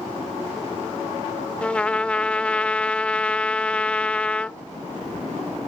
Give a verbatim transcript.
(no speech)